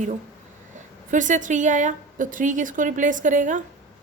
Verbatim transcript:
Zero. फिर से three आया तो थ्री किसको रिप्लेस करेगा,